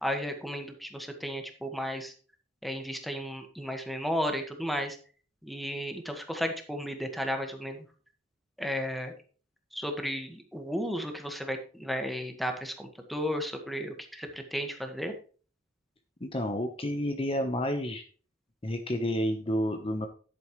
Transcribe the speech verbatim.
Aí eu recomendo que você tenha, tipo, mais, é, invista em, em mais memória e tudo mais. E, então você consegue, tipo, me detalhar mais ou menos é, sobre o uso que você vai, vai dar para esse computador, sobre o que, que você pretende fazer? Então, o que iria mais requerer aí do, do meu